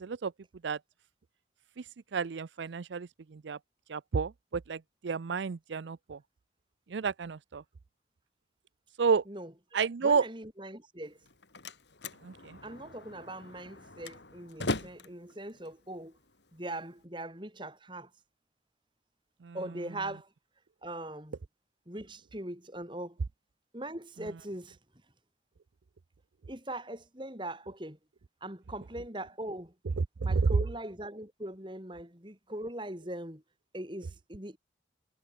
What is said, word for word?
a lot of people that f- physically and financially speaking, they are they are poor, but like their mind, they are not poor. You know that kind of stuff. So No. I When I know. mean mindset, Okay. I'm not talking about mindset in a sen- in the sense of, oh, they are they are rich at heart, or they Mm, have um rich spirits and all. Mindset mm, is, if I explain that, okay, I'm complaining that, oh, my Corolla is having problem, my the Corolla is um is the